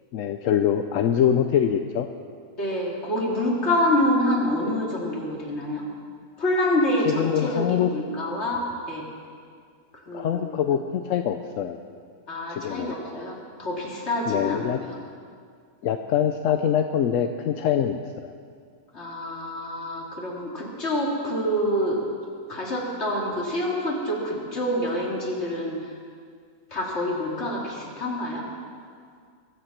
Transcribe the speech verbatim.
네, 별로 안 좋은 호텔이겠죠? 네. 거기 물가는 한 어느 정도로 되나요? 폴란드의 지금은 전체적인 한국 물가와 네. 그 한국하고 큰 차이가 없어요. 아 차이가 지금은. 없어요? 더 비싸진 네. 약 않고요. 약간 싸긴 할 건데 큰 차이는 없어요. 아 그러면 그쪽 그 가셨던 그 수용소 쪽 그쪽 여행지들은 다 거의 물가가 비슷한가요?